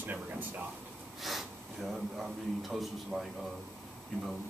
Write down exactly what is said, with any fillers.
never got stopped. Yeah, I mean, coach was like, uh, you know,